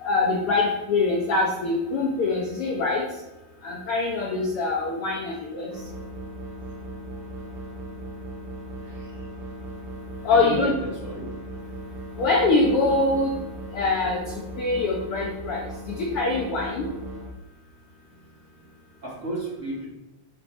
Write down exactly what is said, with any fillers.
uh, the bride parents, that's the groom parents, is it right? And carrying all this uh, wine and the rest. Or you don't, when you go uh, to pay your bride price, did you carry wine? Of course, we do.